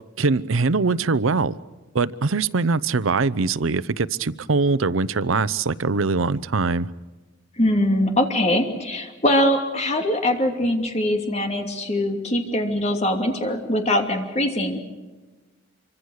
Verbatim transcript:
can handle winter well, but others might not survive easily if it gets too cold or winter lasts like a really long time. Hmm, okay. Well, how do evergreen trees manage to keep their needles all winter without them freezing?